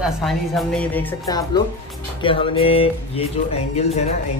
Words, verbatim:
आसानी से हमने ये देख सकते हैं आप लोग कि हमने ये जो एंगल्स है ना